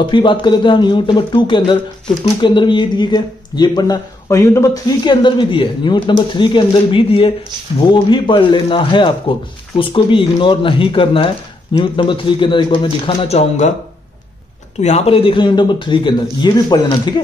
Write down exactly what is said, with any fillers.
और फिर बात कर लेते हैं हम यूनिट नंबर टू के अंदर, तो टू के अंदर भी ये दिए गए, ये पढ़ना है। और यूनिट नंबर थ्री के अंदर भी दिए, यूनिट नंबर थ्री के अंदर भी दिए, वो भी पढ़ लेना है आपको, उसको भी इग्नोर नहीं करना है। यूनिट नंबर थ्री के अंदर एक बार मैं दिखाना चाहूंगा, तो यहाँ पर ये देख रहे हैं यूनिट नंबर थ्री के अंदर, ये भी पढ़ लेना, ठीक है।